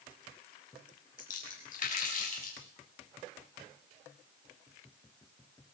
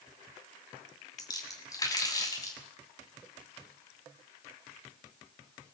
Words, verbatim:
(no speech)